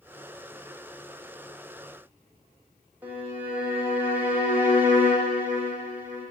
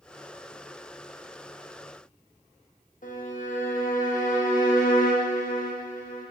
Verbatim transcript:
(no speech)